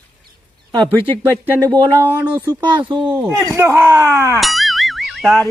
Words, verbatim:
અભિષેક બચ્ચન ને બોલાવવાનો શું પાછો તારી